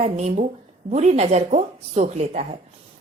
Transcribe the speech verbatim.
नींबू बुरी नजर को सोख लेता है।